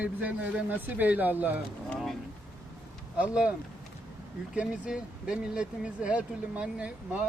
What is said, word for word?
Bize öyle nasip eyle Allah'ım. Allah'ım ülkemizi ve milletimizi her türlü manne, ma